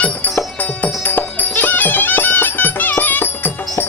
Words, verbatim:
(no speech)